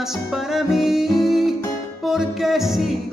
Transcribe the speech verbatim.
Para mí, porque sigo